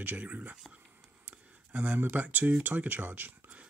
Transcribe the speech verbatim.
J ruler. And then we're back to Tiger Charge.